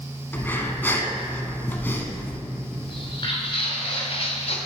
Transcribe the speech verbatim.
(no speech)